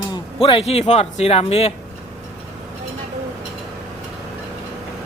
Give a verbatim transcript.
ผู้ใดขี่ฟอร์ดสีดำพี่